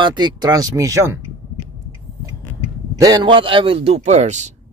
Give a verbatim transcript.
automatic transmission. Then what I will do first,